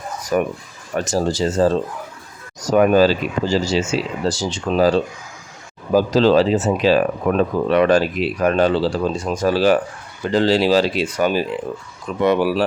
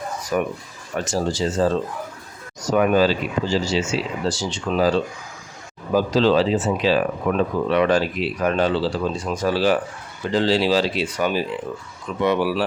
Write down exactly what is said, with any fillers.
So అర్చనలు చేశారు. స్వామివారికి పూజలు చేసి దర్శించుకున్నారు. భక్తులు అధిక సంఖ్య కొండకు రావడానికి కారణాలు గత కొన్ని సంవత్సరాలుగా బిడ్డలు లేని వారికి స్వామి కృప వలన